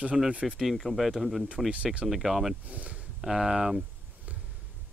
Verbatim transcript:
one hundred fifteen compared to one hundred twenty-six on the Garmin. Um,